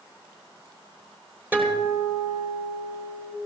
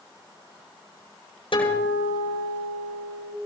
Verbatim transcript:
(no speech)